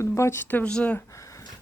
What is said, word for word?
Тут, бачите, вже